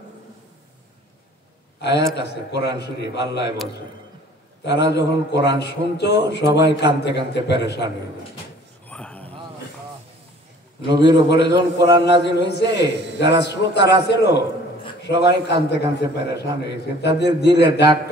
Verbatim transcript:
আয়াত আছে কোরআন শরীফ, আল্লাহ বলছে তারা যখন কোরআন শুনতো সবাই কানতে কানতে পেরেশান হয়ে যেত। নবীর উপরে যখন কোরআন নাজিল হয়েছে যারা শ্রোতারা ছিল সবাই কানতে কানতে পেরেশান হয়েছে, তাদের দিলে ডাক